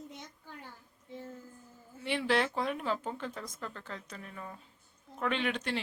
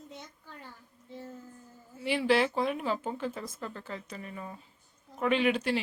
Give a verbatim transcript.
ನೀನು ಬೇಕು ಅಂದರೆ ನಿಮ್ಮ ಅಪ್ಪನ ಕೈ ತೆಗೆಸ್ಕೋಬೇಕಾಯ್ತು ನೀನು. ಕೊಡಿಲಿ ಇಡ್ತೀನಿ.